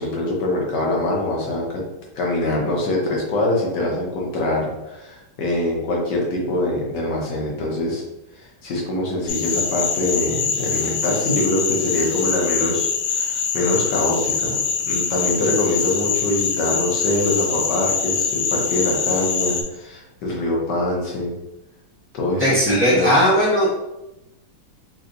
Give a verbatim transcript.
siempre el supermercado a la mano, vas a ca- caminar, no sé, tres cuadras y te vas a encontrar eh, cualquier tipo de, de almacén. Entonces, si es como sencilla esa parte de, de alimentarse, yo creo que sería como la menos, menos caótica. Mm, También te recomiendo mucho visitar, no sé, los acuaparques, el Parque de la Caña, el río Pance, todo ese tipo Excelente. de... Ah, bueno,